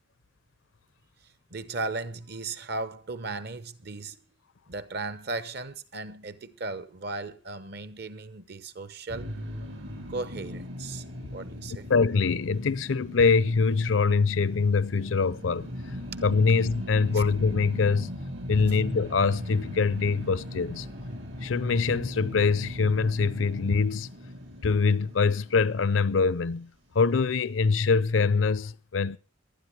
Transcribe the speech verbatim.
The challenge is how to manage these the transactions and ethical while uh, maintaining the social coherence. What do you say? Exactly. Ethics will play a huge role in shaping the future of work. Companies and policymakers will need to ask difficulty questions. Should machines replace humans if it leads to with widespread unemployment? How do we ensure fairness when